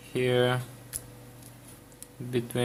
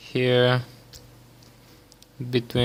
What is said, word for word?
here between